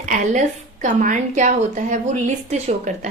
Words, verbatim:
LS command क्या होता है, वो लिस्ट शो करता है।